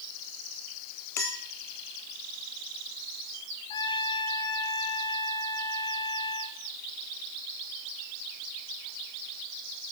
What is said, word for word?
(no speech)